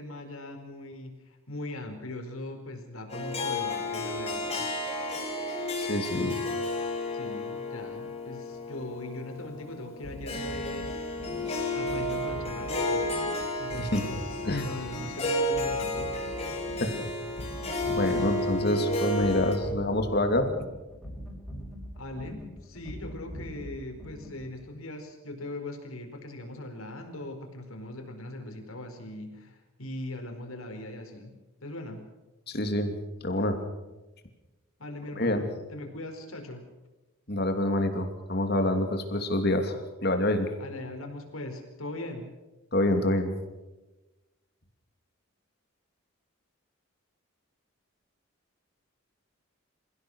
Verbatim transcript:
tema ya muy, muy amplio, eso pues da para mucho debate, la verdad. Sí, sí. Sí, ya, pues yo, y yo en este momento tengo que ir allá a hacer arreglo para el changarrito. Entonces, no, no sé si hablamos más rato. Bueno, entonces, pues me dirás, ¿lo dejamos por acá? Ale, sí, yo creo que pues en estos días yo te voy a escribir para que sigamos hablando, para que nos tomemos de pronto una cervecita o así y hablamos de la vida y así. ¿Es buena? Sí, sí, de una. Ale, mi Muy bien. hermano, te me cuidas, chacho. Dale pues, manito. Estamos hablando pues por estos días. Que le vaya bien. Ale, hablamos pues, ¿todo bien? Todo bien, todo bien.